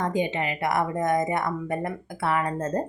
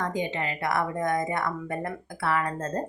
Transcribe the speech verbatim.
ആദ്യമായിട്ടാണ് കേട്ടോ അവിടെ ഒരു അമ്പലം കാണുന്നത്.